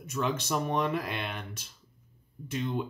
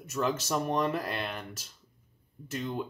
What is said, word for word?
drug someone and do